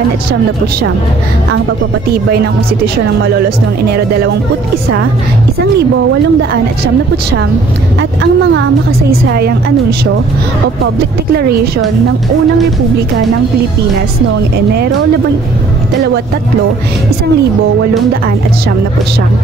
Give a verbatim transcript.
at siyam na putsyam. Ang pagpapatibay ng konstitusyon ng Malolos noong Enero dalawampu't isa, isang libo walong daan at siyam na putsyam at ang mga makasaysayang anunsyo o public declaration ng unang Republika ng Pilipinas noong Enero dalawattatlo, isang libo walong daan at siyam na putsyam.